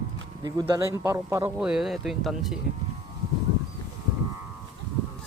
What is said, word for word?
Hindi ko dala yung paro-paro ko eh. Ito yung tansi eh.